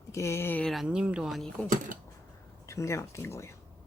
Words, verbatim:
이게 란님도 아니고 중대 맡긴 거예요.